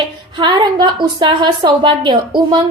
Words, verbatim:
हा रंग उत्साह, सौभाग्य, उमंग